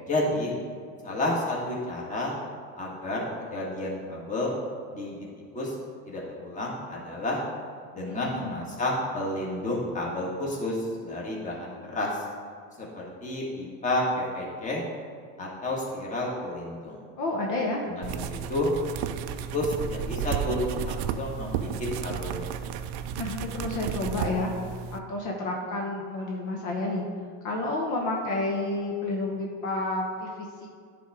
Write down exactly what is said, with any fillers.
Jadi, salah satu cara agar kejadian trouble digigit tikus tidak terulang adalah dengan memasang pelindung kabel khusus dari bahan keras seperti pipa P V C atau spiral pelindung. Oh, ada ya? Dengan begitu, tikus tidak bisa tuh langsung menggigit kabelnya. Nah, itu perlu saya coba ya, atau saya terapkan eh, di rumah saya nih. Kalau memakai pelindung pipa P V C